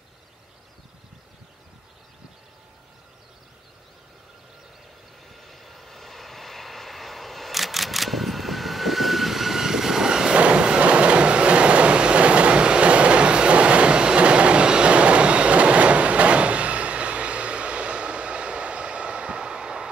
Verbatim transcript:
(no speech)